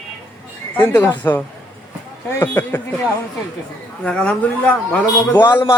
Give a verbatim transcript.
চিন্তা করছো? আলহামদুলিল্লাহ ভালো মোবাইল।